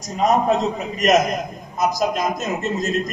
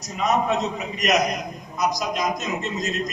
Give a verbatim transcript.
चुनाव का जो प्रक्रिया है आप सब जानते होंगे, मुझे रिपीट